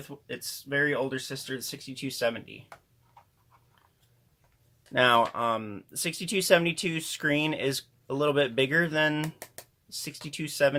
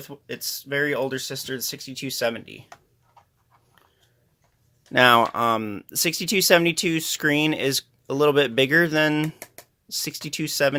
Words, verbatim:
its very older sister, the sixty-two seventy. Now, um, the sixty-two seventy-two screen is a little bit bigger than sixty-two seventy.